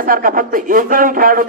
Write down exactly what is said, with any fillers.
सारखा फक्त एकही खेळाडू